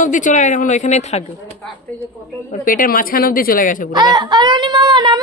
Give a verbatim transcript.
অবধি চলে এখন ওইখানে থাকে, পেটের মাঝখান অবধি চলে গেছে পুরো।